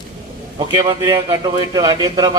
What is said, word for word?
മുഖ്യമന്ത്രിയെ കണ്ടുപോയിട്ട് അടിയന്തരമായി